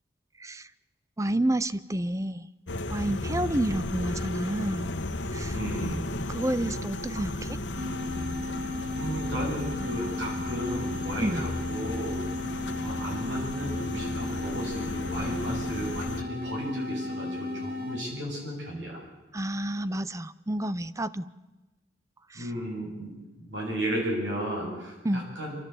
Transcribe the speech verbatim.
와인 마실 때 와인 페어링이라고 하잖아요. 그거에 대해서도 어떻게 생각해? 나는 가끔 와인하고 안 맞는 음식하고 먹었을 때 와인 맛을 완전히 버린 적이 있어가지고 조금은 신경 쓰는 편이야. 아, 맞아. 공감해. 나도. 음, 만약 예를 들면 응. 약간